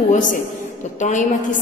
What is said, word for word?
હશે તો ત્રણેયમાંથી